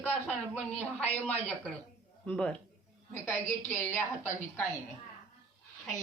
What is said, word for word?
का असं पण हाय माझ्याकडे. बर मी काय घेतलेल्या हाताने काही नाही.